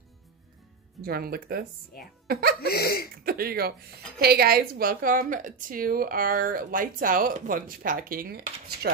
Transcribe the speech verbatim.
Do you want to lick this? Yeah. There you go. Hey guys, welcome to our lights out lunch packing strategy.